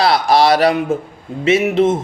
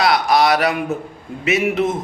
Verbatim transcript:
आरंभ बिंदु